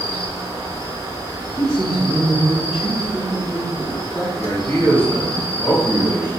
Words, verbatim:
This is no motive for the ideas of relation.